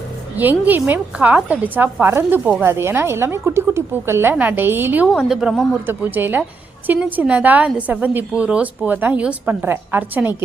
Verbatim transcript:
எங்கேயுமே காற்றடிச்சா பறந்து போகாது. ஏன்னா எல்லாமே குட்டி குட்டி பூக்களில் நான் டெய்லியும் வந்து பிரம்ம முகூர்த்த பூஜையில் சின்ன சின்னதாக இந்த செவ்வந்தி பூ ரோஸ் பூவை தான் யூஸ் பண்ணுறேன் அர்ச்சனைக்கு.